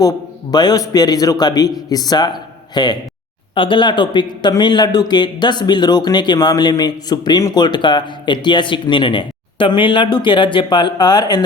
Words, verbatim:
Biosphere reserve का भी हिस्सा है। अगला टॉपिक, तमिलनाडु के दस बिल रोकने के मामले में सुप्रीम कोर्ट का ऐतिहासिक निर्णय। तमिलनाडु के राज्यपाल आर एन